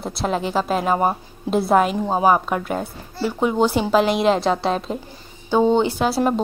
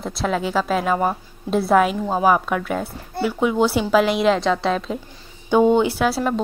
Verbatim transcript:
अच्छा लगेगा पहना हुआ, डिज़ाइन हुआ हुआ आपका ड्रेस, बिल्कुल वो सिंपल नहीं रह जाता है फिर। तो इस तरह से मैं